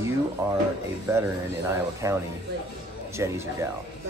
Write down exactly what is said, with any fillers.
You are a veteran in Iowa County. Jenny's your gal.